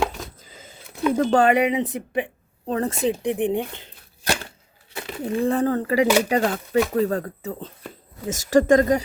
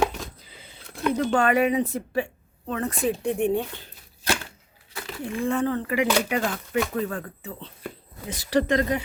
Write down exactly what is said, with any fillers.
ಇದು ಬಾಳೆಹಣ್ಣಿನ ಸಿಪ್ಪೆ ಒಣಗಿಸಿ ಇಟ್ಟಿದ್ದೀನಿ. ಎಲ್ಲನೂ ಒಂದು ಕಡೆ ನೀಟಾಗಿ ಹಾಕಬೇಕು. ಇವಾಗತ್ತು ಎಷ್ಟೊತ್ತರ್ಗೆ